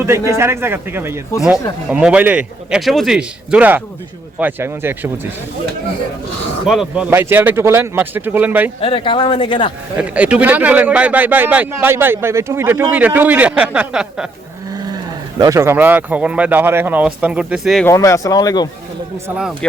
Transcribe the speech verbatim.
দেখতেছি আরেক জায়গা থেকে ভাই মোবাইলে একশো পঁচিশ জোড়া ও আচ্ছা আমি বলছি একশো পঁচিশ বলো বলো ভাই চেয়ারটা একটু খোলেন মাস্কটা একটু খোলেন ভাই আরে কালা মানে কেনা এই টুপিটা একটু খোলেন ভাই ভাই ভাই ভাই ভাই ভাই ভাই ভাই টুপিটা টুপিটা টুপিটা দর্শক আমরা খগন ভাই দাহারে এখন অবস্থান করতেছি খগন ভাই আসসালামু আলাইকুম ওয়া আলাইকুম সালাম কি